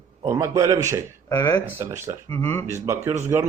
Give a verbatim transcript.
olmak böyle bir şey. Evet. Arkadaşlar. Hı hı. Biz bakıyoruz, görmüyoruz.